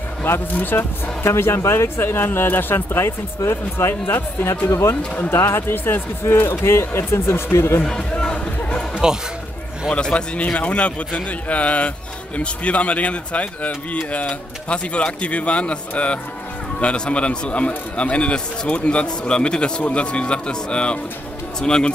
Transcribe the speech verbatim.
Markus und Mischa. Ich kann mich an den Ballwechsel erinnern, da stand es dreizehn zwölf im zweiten Satz, den habt ihr gewonnen. Und da hatte ich dann das Gefühl, okay, jetzt sind sie im Spiel drin. Oh, oh das weiß ich nicht mehr hundertprozentig. Äh, Im Spiel waren wir die ganze Zeit, äh, wie äh, passiv oder aktiv wir waren. Das, äh, ja, das haben wir dann so am, am Ende des zweiten Satzes oder Mitte des zweiten Satzes, wie du sagtest, äh, zu unseren